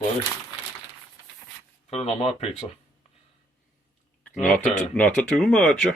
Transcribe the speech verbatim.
Ready? Put it on my pizza. Not, okay. to, not to too much.